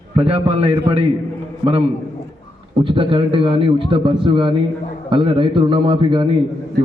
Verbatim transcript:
ప్రజాపాలన ఏర్పడి మనం ఉచిత కరెంటు కానీ ఉచిత బస్సు కానీ అలానే రైతు రుణమాఫీ కానీ